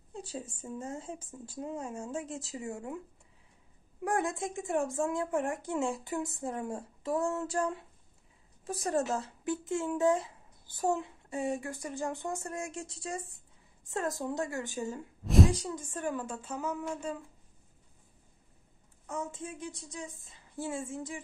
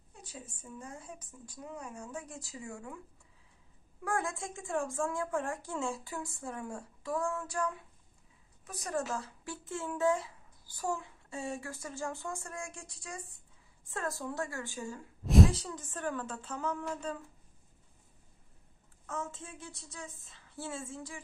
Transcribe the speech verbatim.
içerisinden hepsinin içinden aynı anda geçiriyorum. Böyle tekli trabzan yaparak yine tüm sıramı dolanacağım. Bu sırada bittiğinde son e, göstereceğim son sıraya geçeceğiz. Sıra sonunda görüşelim. beşinci sıramı da tamamladım. altıya geçeceğiz. Yine zincir